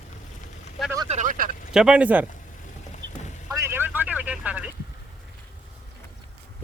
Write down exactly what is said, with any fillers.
చెప్పండి సార్.